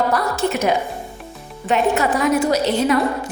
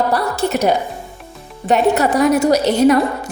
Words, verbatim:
Park එකට. වැඩි කතා නැතුව එහෙනම්